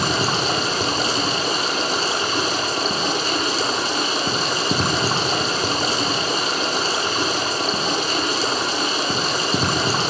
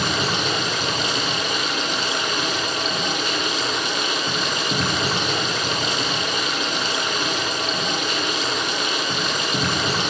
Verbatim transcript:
(no speech)